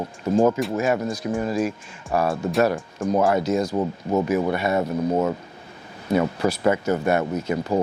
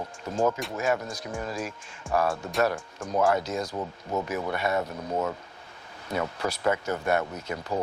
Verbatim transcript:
The more people we have in this community, uh, the better. The more ideas we'll, we'll be able to have and the more, you know, perspective that we can pull.